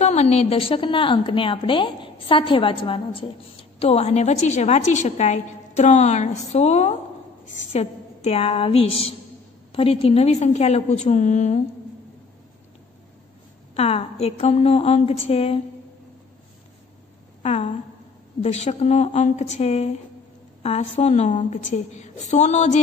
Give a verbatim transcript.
અને દશકના અંકને આપણે સાથે વાંચવાના છે. તો આને વચ્ચે વાંચી શકાય ત્રણસો સત્યાવીસ. ફરીથી નવી સંખ્યા લખું છું હું. આ એકમનો અંક છે, આ દશકનો અંક છે, આ સો નો અંક છે. સો નો જે